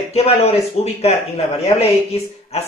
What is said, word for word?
¿Qué valores ubicar en la variable x?